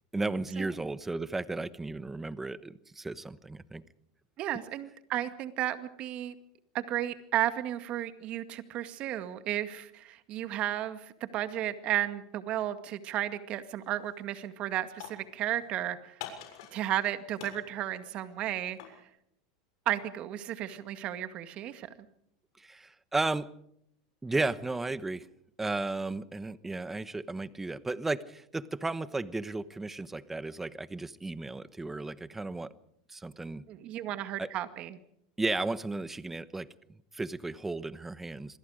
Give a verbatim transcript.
And that one's years old, so the fact that I can even remember it, it says something, I think. Yes, and I think that would be a great avenue for you to pursue if you have the budget and the will to try to get some artwork commissioned for that specific character to have it delivered to her in some way. I think it would sufficiently show your appreciation. Um, yeah, no, I agree. Um, and then, yeah, I actually I might do that. But like the the problem with like digital commissions like that is like I could just email it to her. Like I kind of want something. You want a hard I, copy. yeah, I want something that she can uh, like physically hold in her hands